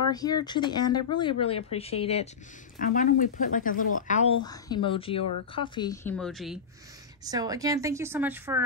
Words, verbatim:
are here to the end. I really, really appreciate it. Um, why don't we put like a little owl emoji or a coffee emoji? So again, thank you so much for